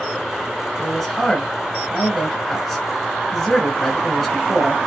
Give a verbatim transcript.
It was hard, I think perhaps deserted by the English before,